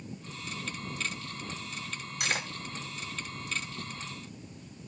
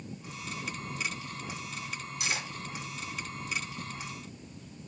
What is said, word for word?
(no speech)